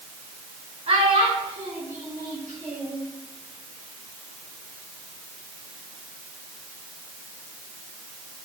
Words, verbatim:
I actually need to.